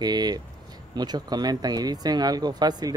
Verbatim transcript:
que muchos comentan y dicen algo fácil de